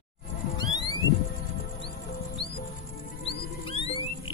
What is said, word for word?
(no speech)